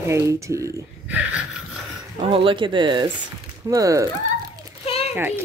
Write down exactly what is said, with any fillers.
Katie. Oh, look at this. Look. Got